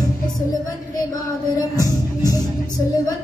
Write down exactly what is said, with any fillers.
சொல்லுவன்